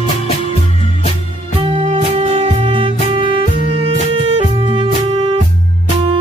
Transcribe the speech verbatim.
(no speech)